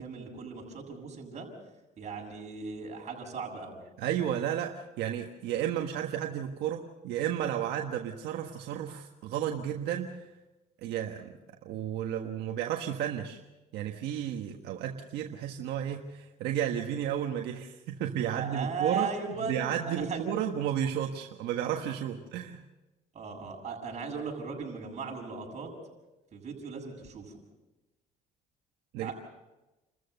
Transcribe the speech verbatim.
كامل لكل ماتشاته الموسم ده، يعني حاجه صعبه قوي. ايوه، لا لا، يعني يا اما مش عارف يعدي بالكرة، يا اما لو عدى بيتصرف تصرف غلط جدا، يا ولو- وما بيعرفش يفنش. يعني في اوقات كتير بحس ان هو ايه، رجع لفيني اول ما جه. بيعدي بالكوره ايوه. بيعدي بالكوره وما بيشوطش، ما بيعرفش يشوط. اه اه انا عايز اقول لك الراجل مجمع له اللقطات في فيديو لازم تشوفه. ده ع-